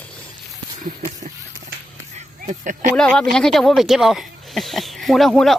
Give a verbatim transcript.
หูแล้วว่าเป็นยังไงเจ้าว่าไปเก็บเอาหูแล้วหูแล้ว